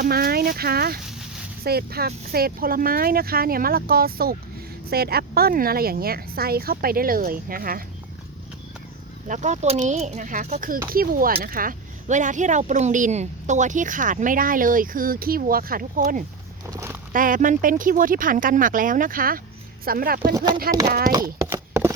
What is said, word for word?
ไม้นะคะเศษผักเศษผลไม้นะคะเนี่ยมะละกอสุกเศษแอปเปิ้ลอะไรอย่างเงี้ยใส่เข้าไปได้เลยนะคะแล้วก็ตัวนี้นะคะก็คือขี้วัวนะคะเวลาที่เราปรุงดินตัวที่ขาดไม่ได้เลยคือขี้วัวค่ะทุกคนแต่มันเป็นขี้วัวที่ผ่านการหมักแล้วนะคะสำหรับเพื่อนๆท่านใด